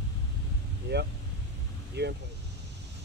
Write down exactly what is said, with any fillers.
Yep. You're in place.